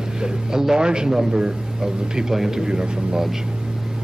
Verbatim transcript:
A large number of the people I interviewed are from Lodz.